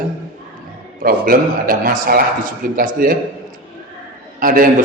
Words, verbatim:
problem, ada masalah di sublimintas itu ya. Ada yang